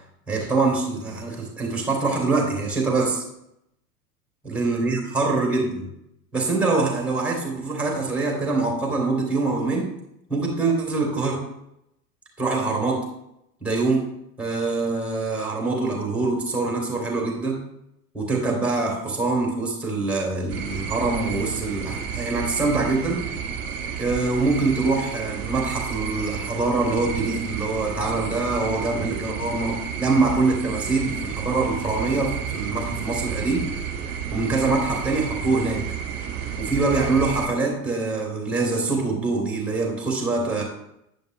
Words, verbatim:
طبعا انت مش هتعرف تروحها دلوقتي، هي شتاء بس، لان هي حر جدا. بس انت لو لو عايز تزور حاجات اثريه كده مؤقته لمده يوم او يومين، ممكن تنزل القاهره، تروح الاهرامات، ده يوم. آه، اهرامات والابو الهول، وتتصور هناك صور حلوه جدا، وتركب بقى حصان في وسط ال- الهرم ووسط ال- يعني هتستمتع جدا. آه، وممكن تروح آه، متحف الحضاره اللي هو الجديد اللي هو اتعمل ده، هو جمع هو جمع كل التماثيل في الحضاره الفرعونيه في المتحف المصري القديم، ومن كذا متحف تاني حطوه هناك. وفي بقى بيعملوا حفلات آه، اللي هي زي الصوت والضوء دي، اللي هي بتخش بقى